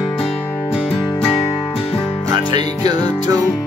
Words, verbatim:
I take a tote